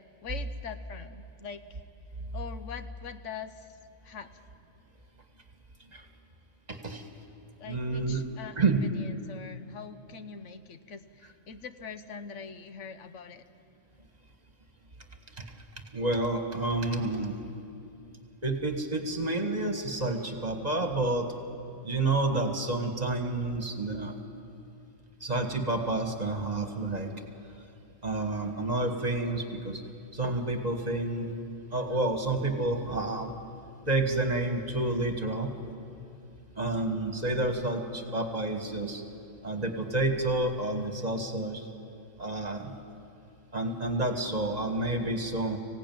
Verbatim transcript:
Where is that from? Like, or what? What does have? Like mm. which uh, ingredients, or how can you make it? Because it's the first time that I heard about it. Well, um, it, it's it's mainly as a salchipapa, but you know that sometimes the salchipapas can have like um, another things because some people think, uh, well, some people uh, takes the name too literal and say that salchipapa is just uh, the potato and the sausage, uh, and and that's all, and maybe some